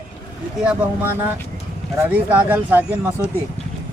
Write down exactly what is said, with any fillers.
ದ್ವಿತೀಯ ಬಹುಮಾನ ರವಿ ಕಾಗಲ್ ಸಾಕಿನ್ ಮಸೂತಿ.